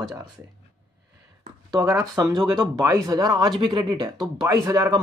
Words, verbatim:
हजार से। तो अगर आप समझोगे तो बाईस हजार आज भी क्रेडिट है, तो बाईस हजार का